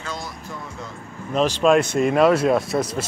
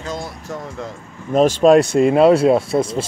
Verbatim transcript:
Tell, tell him about it. No spicy. He knows you. That's for